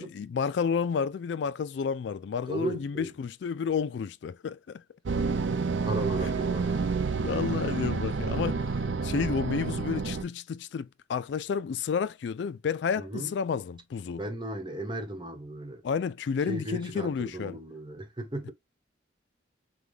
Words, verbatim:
Markalı olan vardı, bir de markasız olan vardı. Markalı olan Tabii. yirmi beş kuruştu, öbürü on kuruştu. Paralara kurban. Vallahi diyorum bak ya. Ama şey, o meyve buzu böyle çıtır çıtır çıtır. Arkadaşlarım ısırarak yiyordu. Ben Hı hayatta hı. ısıramazdım buzu. Ben de aynı. Emerdim abi böyle. Aynen, tüylerim diken Keyfini diken oluyor şu çıkartırdım an. onun böyle.